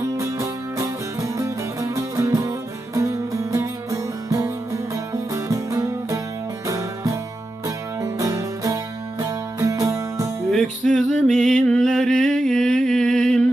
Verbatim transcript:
Öksüzüm inlerim